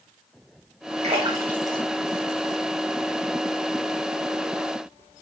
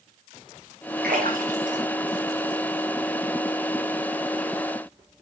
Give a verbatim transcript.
(no speech)